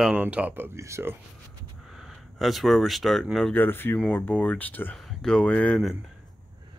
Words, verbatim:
down on top of you. So that's where we're starting. I've got a few more boards to go in, and